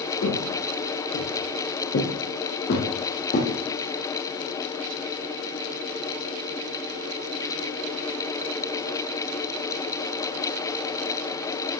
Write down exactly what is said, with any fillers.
(no speech)